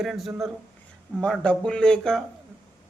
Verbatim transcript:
parents ఉన్నారు, మా డబ్బులు లేక